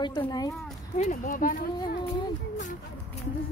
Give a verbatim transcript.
Tonight.